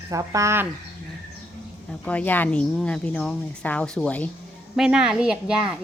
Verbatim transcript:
สาวป้านแล้วก็ย่าหนิงพี่น้องสาวสวยไม่น่าเรียกย่า